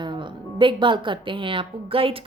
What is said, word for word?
देखभाल करते हैं, आपको गाइड